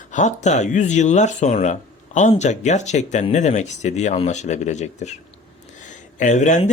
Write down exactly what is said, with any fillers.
Hatta yüzyıllar sonra ancak gerçekten ne demek istediği anlaşılabilecektir. Evrende